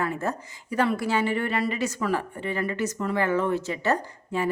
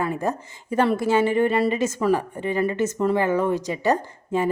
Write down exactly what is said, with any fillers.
ആണിത്. ഇത് നമുക്ക് ഞാനൊരു രണ്ട് ടീസ്പൂൺ ഒരു രണ്ട് ടീസ്പൂൺ വെള്ളം ഒഴിച്ചിട്ട് ഞാൻ